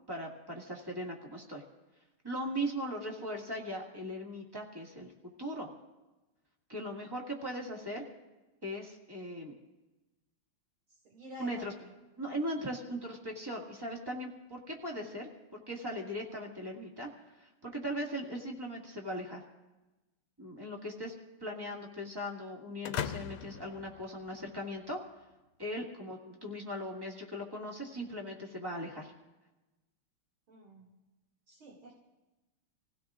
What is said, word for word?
para, para estar serena como estoy. Lo mismo lo refuerza ya el ermita, que es el futuro, que lo mejor que puedes hacer es eh, una, no, en una introspección. Y sabes también por qué puede ser, por qué sale directamente el ermita, porque tal vez él, él simplemente se va a alejar. En lo que estés planeando, pensando, uniéndose, metes alguna cosa, un acercamiento, él, como tú misma lo me has dicho que lo conoces, simplemente se va a alejar. Mm, sí, es